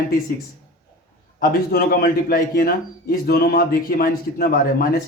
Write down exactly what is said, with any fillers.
Ninety six. अब इस दोनों का मल्टीप्लाई किए ना, इस दोनों में आप देखिए माइनस कितना बार है, माइनस